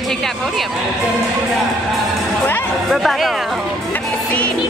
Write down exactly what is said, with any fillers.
Take that podium. What? Rebecca. Have you seen